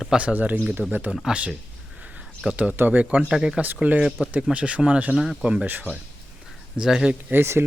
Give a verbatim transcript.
পাঁচ হাজার ইঙ্গিত বেতন আসে কত, তবে কন্ট্রাক্টে কাজ করলে প্রত্যেক মাসে সমান আসে না, কম বেশ হয়। যাই হোক, এই ছিল